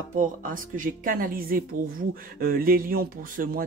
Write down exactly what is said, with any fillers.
rapport à ce que j'ai canalisé pour vous, euh, les lions, pour ce mois